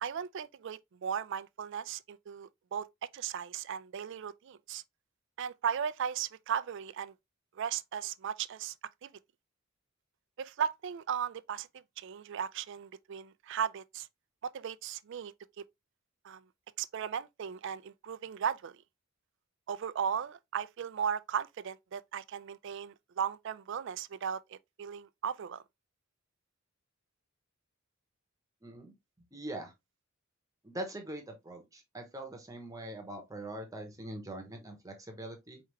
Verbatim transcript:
I want to integrate more mindfulness into both exercise and daily routines and prioritize recovery and rest as much as activity. Reflecting on the positive change reaction between habits motivates me to keep um, experimenting and improving gradually. Overall, I feel more confident that I can maintain long term wellness without it feeling overwhelmed. Mhm. Yeah, that's a great approach. I feel the same way about prioritizing enjoyment and flexibility.